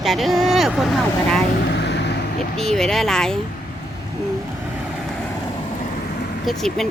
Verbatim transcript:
แต่เด้อคนเฮาก็ได้เฮ็ดดีไว้ได้หลายอืมคือสิเป็น